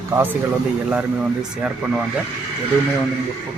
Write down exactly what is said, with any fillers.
காசுகள் வந்து எல்லாருமே வந்து ஷேர் பண்ணுவாங்க. எதுவுமே வந்து நீங்கள்